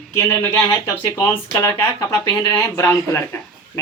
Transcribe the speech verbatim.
केंद्र में गए हैं तब से कौन सा कलर का कपड़ा पहन रहे हैं? ब्राउन कलर का।